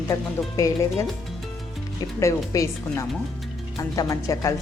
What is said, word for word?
ఇంతకుముందు ఉప్పు వేయలేదు కదా, ఇప్పుడే ఉప్పు వేసుకున్నాము. అంత మంచిగా కలిసి